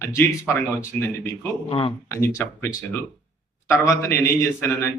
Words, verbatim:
Jeans పరంగా వచ్చిందండి మీకు అని చెప్పొచ్చారు. తర్వాత నేనేం చేశానంటే